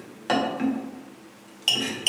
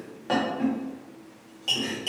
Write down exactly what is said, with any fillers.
(no speech)